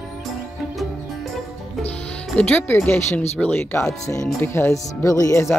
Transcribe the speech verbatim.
The drip irrigation is really a godsend because really, as